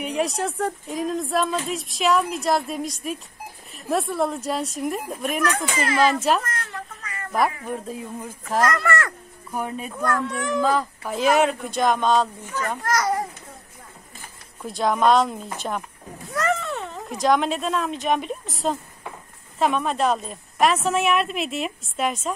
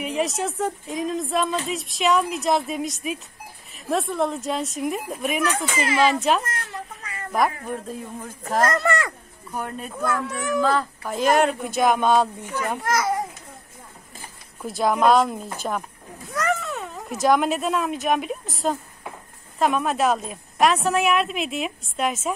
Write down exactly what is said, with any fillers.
Yaşasın. Elinin uzanmadığı hiçbir şey almayacağız demiştik. Nasıl alacaksın şimdi? Buraya nasıl tırmanacaksın? Bak burada yumurta. Kornet dondurma. Hayır, kucağıma almayacağım. Kucağıma almayacağım. Kucağıma neden almayacağım biliyor musun? Tamam hadi alayım. Ben sana yardım edeyim istersen.